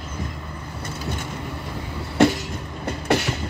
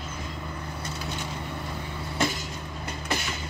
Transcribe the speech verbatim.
(no speech)